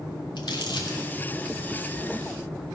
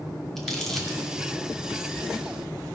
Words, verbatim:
(no speech)